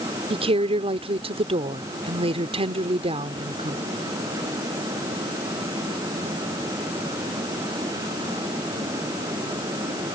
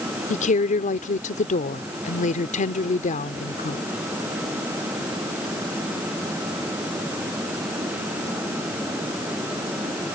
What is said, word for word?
He carried her lightly to the door and laid her tenderly down in the coop.